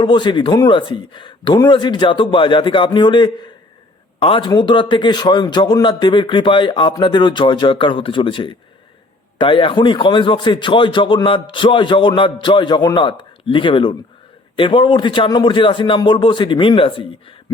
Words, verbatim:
বলবো সেটি ধনুরাশি। ধনুরাশির জাতক বা জাতিকা আপনি হলে আজ মধ্যরাত থেকে স্বয়ং জগন্নাথ দেবের কৃপায় আপনাদেরও জয় জয়কার হতে চলেছে। তাই এখনই কমেন্টস বক্সে জয় জগন্নাথ জয় জগন্নাথ জয় জগন্নাথ লিখে ফেলুন। এর পরবর্তী চার নম্বর যে রাশির নাম বলবো সেটি মীন রাশি।